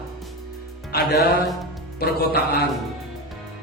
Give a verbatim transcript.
ada perkotaan,